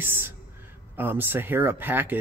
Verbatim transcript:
um, Sahara package.